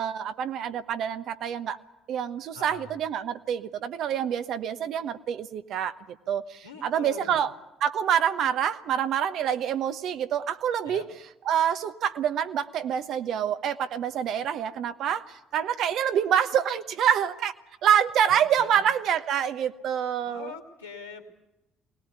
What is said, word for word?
eee, apa namanya, ada padanan kata yang nggak yang susah gitu, Heeh. dia nggak ngerti gitu. Tapi kalau yang biasa-biasa dia ngerti sih, Kak, gitu. Atau biasanya kalau Mhm. aku marah-marah marah-marah nih lagi emosi gitu, aku lebih, Ya. eee, suka dengan pakai bahasa Jawa eh, pakai bahasa daerah ya, kenapa? Karena kayaknya lebih masuk aja, kayak lancar aja marahnya, Kak, gitu. Oke.